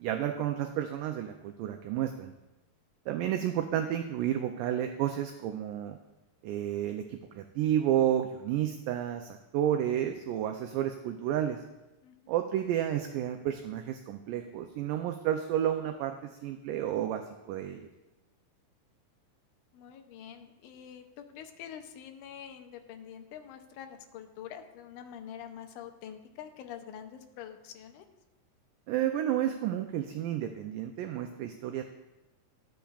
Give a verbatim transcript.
y hablar con otras personas de la cultura que muestran. También es importante incluir vocales, voces como eh, el equipo creativo, guionistas, actores o asesores culturales. Otra idea es crear personajes complejos y no mostrar solo una parte simple o básico de ellos. Muy bien. ¿Y tú crees que el cine independiente muestra las culturas de una manera más auténtica que las grandes producciones? Eh, bueno, es común que el cine independiente muestre historias